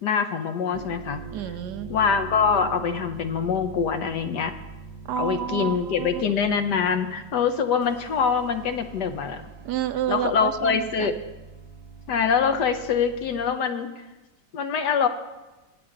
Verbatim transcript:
หน้าของมะม่วงใช่ไหมคะอืมว่างก็เอาไปทำเป็นมะม่วงกวนอะไรอย่างเงี้ยอ๋เอาไว้กินอเก็บไว้กินได้นานๆเรารู้สึกว่ามันชอบว่ามันก็เนึบๆอ่ะอืมอืมเราเราเราก็ชเคยซื้ออบเหมือนกันใช่แล้วเราเคยซื้อกินแล้วมันมันไม่อร่อย